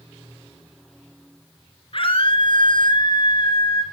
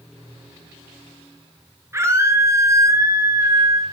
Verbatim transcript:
(no speech)